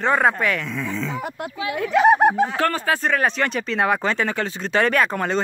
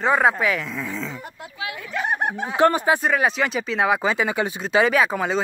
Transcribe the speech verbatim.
Rape. ¿Cómo está su relación, Chepina? Va, cuéntenos que los suscriptores vean cómo le gusta.